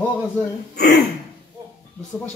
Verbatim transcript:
האור הזה בסופו של